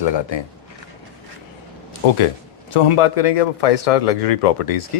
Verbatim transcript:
लगाते हैं। ओके, सो हम बात करेंगे अब फाइव स्टार लग्जरी प्रॉपर्टीज़ की।